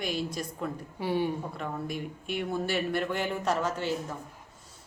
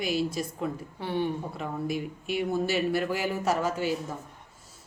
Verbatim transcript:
వేయించేసుకోండి ఒక రౌండ్. ఇవి ఇవి ముందు ఎండుమిరపకాయలు తర్వాత వేద్దాం.